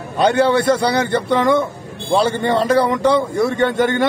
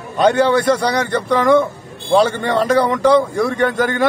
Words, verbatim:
ఆర్య వైశ్య సంఘానికి చెప్తున్నాను, వాళ్ళకి మేము అండగా ఉంటాం. ఎవరికేం జరిగినా